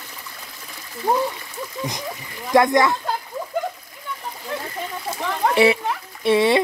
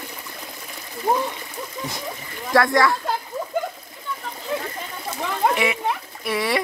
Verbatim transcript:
Ya sea. Eh, eh.